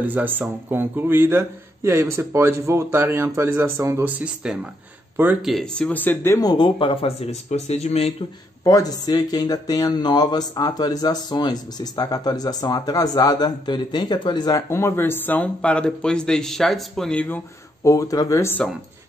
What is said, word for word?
atualização concluída e aí você pode voltar em atualização do sistema. Porque se você demorou para fazer esse procedimento, pode ser que ainda tenha novas atualizações. Você está com a atualização atrasada, então ele tem que atualizar uma versão para depois deixar disponível outra versão.